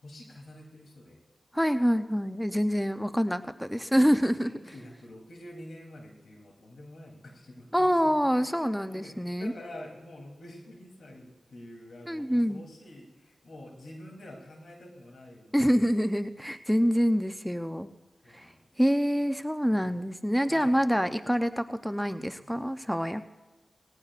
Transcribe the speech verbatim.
星飾れてる人で、はいはいはい。え全然わかんなかったです。せんきゅうひゃくろくじゅうにねん生まれっていうのはとんでもない昔の話で、ああ、そうなんですね。だからもうろくじゅうにさいっていうあの恐ろうんうん。しい、もう自分では考えたくもないような、全然ですよ。そうなんですよ。へえ、そうなんですね。じゃあはい。まだ行かれたことないんですか、沢谷？